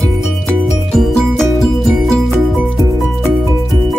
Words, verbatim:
(no speech)